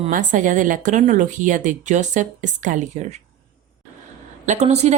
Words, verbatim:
más allá de la cronología de Joseph Scaliger. La conocida